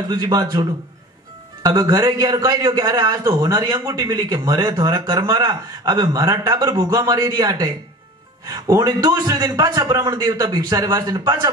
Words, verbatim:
दूसरी बात छोड़ो, अब घरे गया कही रहो कि अरे आज तो होनारी अंगूठी मिली के मरे थोड़ा कर्मारा, अब मारा टाबर भूखा मारी रही आटे। दूसरे दिन पाछा ब्राह्मण देवता भिक्षा रे वास्ते पाछा